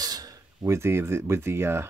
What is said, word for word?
with the with the uh,